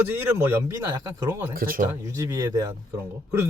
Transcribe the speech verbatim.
이름 뭐 연비나 약간 그런 거네. 그쵸. 살짝 유지비에 대한 그런 거. 그리고